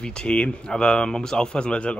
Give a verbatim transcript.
wie Tee, aber man muss aufpassen, weil es halt